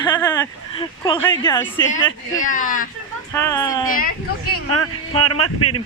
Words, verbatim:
Kolay gelsin. Ha. Ha, parmak verin